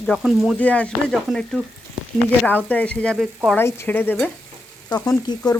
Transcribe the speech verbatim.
যখন মজে আসবে, যখন একটু নিজের আওতায় এসে যাবে, কড়াই ছেড়ে দেবে, তখন কি করব,